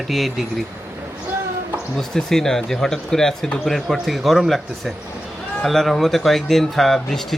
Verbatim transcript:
Thirty eight degree. বুঝতেছি না যে হঠাৎ করে আজকে দুপুরের পর থেকে গরম লাগতেছে। আল্লাহর রহমতে কয়েকদিন বৃষ্টি